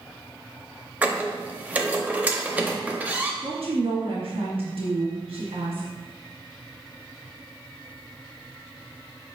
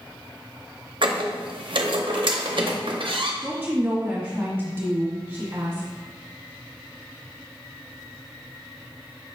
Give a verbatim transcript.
Don't you know what I'm trying to do? She asked.